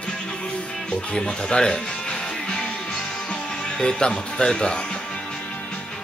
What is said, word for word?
おきもたたれ、平坦もたたれた